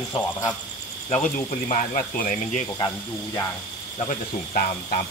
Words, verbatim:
สอบครับเราก็ดูปริมาณว่าตัวไหนมันเยอะกว่ากันดูยางแล้วก็จะสูงตามตาม